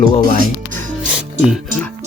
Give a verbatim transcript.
รู้เอาไว้